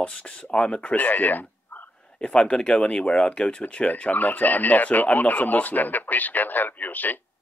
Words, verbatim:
mosques. I'm a Christian. Yeah, yeah. If I'm going to go anywhere, I'd go to a church. I'm not. A, I'm not. Yeah, a, I'm not a Muslim. The priest can help you. See.